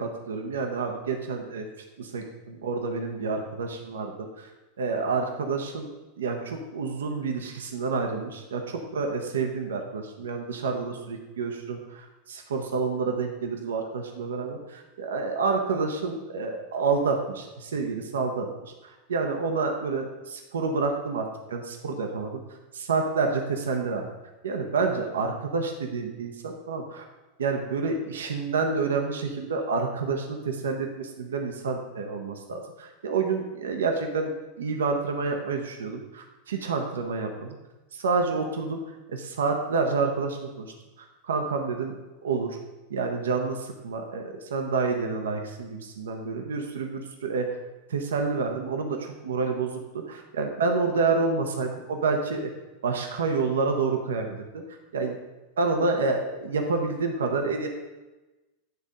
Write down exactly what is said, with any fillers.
Katılıyorum. Yani abi geçen e, fitness'a gittim. Orada benim bir arkadaşım vardı. E, arkadaşım yani çok uzun bir ilişkisinden ayrılmış. Ya çok da e, sevdiğim bir arkadaşım. Yani dışarıda da sürekli görüşürüm. Spor salonlara denk geliriz o arkadaşımla beraber. Ya, e, arkadaşım e, aldatmış. Sevgilisi aldatmış. Yani ona böyle sporu bıraktım artık. Yani spor da yapamadım. Saatlerce teselli verdim. Yani bence arkadaş dediğin insan, tamam, yani böyle işinden de önemli şekilde arkadaşını teselli etmesini bilen insan e, olması lazım. Ya o gün e, gerçekten iyi bir antrenman yapmayı düşünüyordum. Hiç antrenman yapmadım. Sadece oturdum, e, saatlerce arkadaşımla konuştum. Kankam dedim, olur. Yani canını sıkma. e, sen daha iyilerine layıksın gibisinden böyle bir sürü bir sürü e, teselli verdim. Onun da çok morali bozuktu. Yani ben orada eğer olmasaydım o belki başka yollara doğru kayabilirdi. Yani ben ona e, yapabildiğim kadar